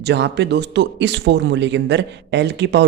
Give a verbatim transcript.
जहाँ पे दोस्तों इस फॉर्मूले के अंदर l की पावर